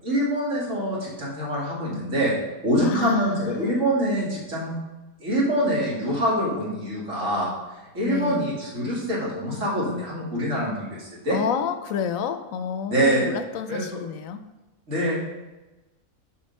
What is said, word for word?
일본에서 직장 생활을 하고 있는데 오죽하면 제가 일본에 직장 일본에 유학을 온 이유가 네. 일본이 주류세가 너무 싸거든요, 한국 우리나라랑 비교했을 때. 어 그래요? 어 네. 몰랐던 그래서 사실이네요. 네.